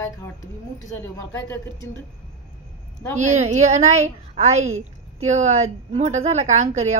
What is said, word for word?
काय खा वाटतं मी मोठी झाली मला काय काय करतील रे नाही आई त्यो मोठा झाला का अंकल